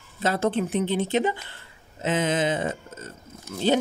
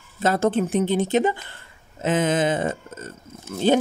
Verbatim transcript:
اعطوك مئتين جنيه كده، آه يعني